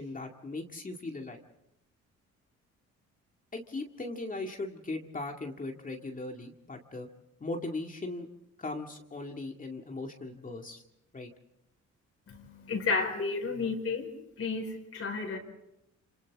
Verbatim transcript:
that makes you feel alive. I keep thinking I should get back into it regularly, but uh, motivation comes only in emotional bursts, right? Exactly, you know, Neepe, please try it.